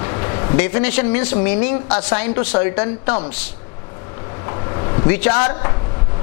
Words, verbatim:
Definition means meaning assigned to certain terms which are